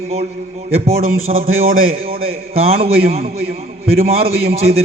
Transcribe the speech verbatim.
എപ്പോഴും ശ്രദ്ധയോടെ കാണുകയും പെരുമാറുകയും ചെയ്തിരുന്നു.